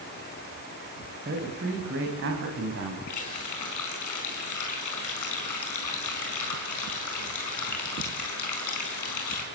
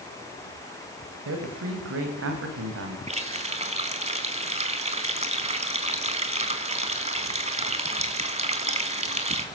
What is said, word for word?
There are three great African towns.